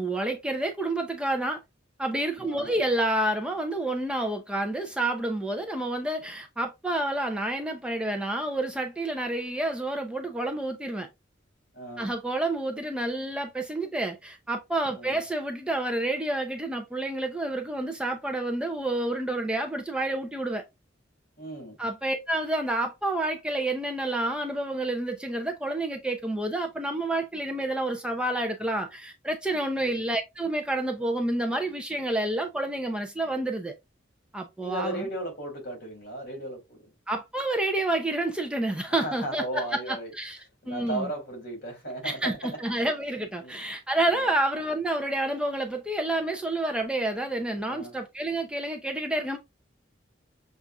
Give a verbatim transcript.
உழைக்கிறதே குடும்பத்துக்காக தான். அப்படி இருக்கும்போது எல்லாருமா வந்து ஒண்ணா உட்காந்து சாப்பிடும்போது, நம்ம வந்து அப்பலாம் நான் என்ன பண்ணிடுவேன்னா, ஒரு சட்டியில நெறைய சோற போட்டு குழம்பு ஊத்திருவேன். ஆ, ஆஹா குழம்பு ஊத்திட்டு நல்லா பெசஞ்சுட்டு, அப்பாவ ஆ. பேச விட்டுட்டு அவர ரேடியோ ஆக்கிட்டு நான் புள்ளைங்களுக்கும், இவருக்கும் வந்து சாப்பாட வந்து உ உருண்ட உருண்டையா பிடிச்சு வாயில ஊட்டி விடுவேன். ம். அப்ப என்ன ஆகுது, அந்த அப்பா வாழ்க்கையில என்னென்னலாம் அனுபவங்கள் இருந்துச்சுங்கிறத குழந்தைங்க கேட்கும்போது, அப்ப நம்ம வாழ்க்கையில இனிமே இதெல்லாம் ஒரு சவாலா எடுக்கலாம். பிரச்சனை ஒண்ணும் இல்ல. இதுவுமே கடந்து போகும். இந்த மாரி விஷயங்கள் எல்லாம் குழந்தைங்க மனசுல வந்துருது. அப்போ நீங்க அத அவ ரேடியோல போட்டு காட்டுவீங்களா? ரேடியோல போடு அப்பாவ ரேடியோவாக்கிருவேன்னு சொல்லிட்டேனே அதான். ஓ! ஐயோ! நான் ம். தவறா புரிஞ்சுக்கிட்டேன். அது இருக்கட்டும். ம். அதாவது ம். அவரு வந்து அவருடைய அனுபவங்கள பத்தி எல்லாமே சொல்லுவாரு. அப்படியே அதாவது என்ன நான் ம். ஸ்டாப் கேளுங்க, கேளுங்க கேட்டுக்கிட்டே இருங்க.